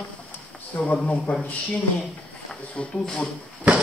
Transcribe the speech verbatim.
все в одном помещении. То есть вот тут вот